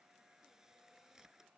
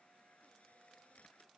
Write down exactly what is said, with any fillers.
(no speech)